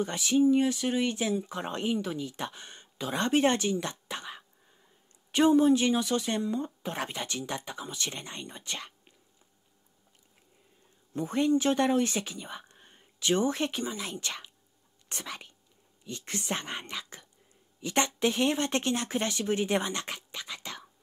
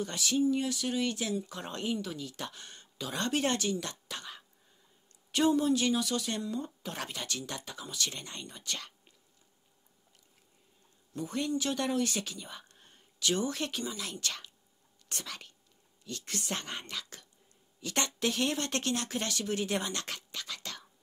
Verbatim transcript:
が侵入する以前からインドにいたドラビダ人だったが、縄文人の祖先もドラビダ人だったかもしれないのじゃ。モヘンジョダロ遺跡には城壁もないんじゃ。つまり戦がなく、至って平和的な暮らしぶりではなかったかと。